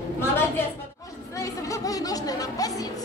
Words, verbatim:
Молодец. Становись в любую нужную нам позицию.